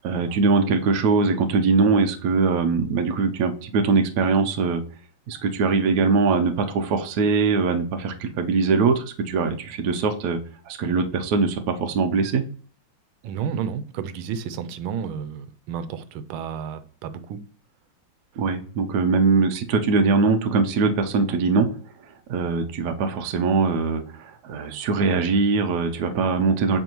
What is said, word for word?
heu, tu demandes quelque chose et qu'on te dit: «Non», est-ce que, hem, bah, du coup, vu que tu as un petit peu ton expérience, heu, est-ce que tu arrives également à ne pas trop forcer, heu, à ne pas faire culpabiliser l'autre? Est-ce que tu as tu fais de sorte, heu, à ce que l'autre personne ne soit pas forcément blessée? Non, non, non, comme je disais, ces sentiments, heu, m'importent pas pas beaucoup. Ouais, donc heu, même si toi tu dois dire non, tout comme si l'autre personne te dit non, heu, tu vas pas forcément, heu heu, surréagir, heu, tu vas pas monter dans le